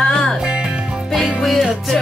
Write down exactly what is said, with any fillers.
Big wheel turn.